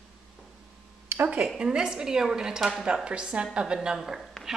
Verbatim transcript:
Okay, in this video we're going to talk about percent of a number.